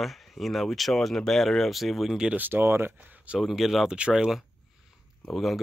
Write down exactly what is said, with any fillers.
You know, we charging the battery up, see if we can get it started so we can get it off the trailer. But we're gonna go